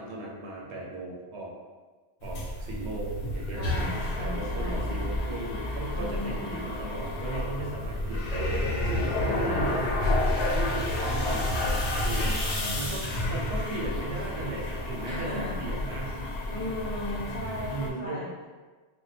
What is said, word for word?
ตอนนั้นมาแปดโมงออกออกสี่โมงอย่างเงี้ยแล้วผมออกสี่โมงครึ่งก็จะเป็นทีมตลอดแล้วเราก็ไม่สามารถหยุดได้ก็เปลี่ยนไม่ได้เลยถึงแม้จะเปลี่ยนนะใช่ค่ะ